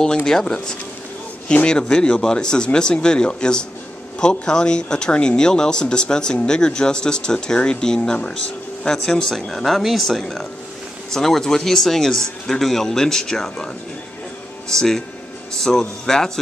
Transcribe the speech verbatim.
holding the evidence. He made a video about it. It says, missing video. Is Pope County Attorney Neil Nelson dispensing nigger justice to Terry Dean Nemmers? That's him saying that, not me saying that. So in other words, what he's saying is they're doing a lynch job on me. See? So that's